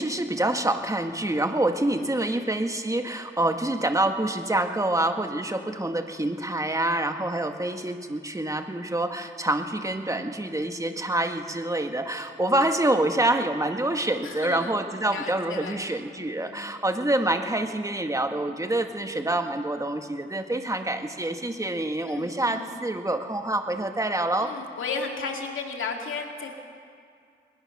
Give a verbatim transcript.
是比较少看剧，然后我听你这么一分析，哦，就是讲到故事架构啊，或者是说不同的平台啊，然后还有分一些族群啊，譬如说长剧跟短剧的一些差异之类的，我发现我现在有蛮多选择，然后知道比较如何去选剧了。哦，真的蛮开心跟你聊的，我觉得真的学到蛮多东西的，真的非常感谢，谢谢你。我们下次如果有空的话，回头再聊喽。我也很开心跟你聊天。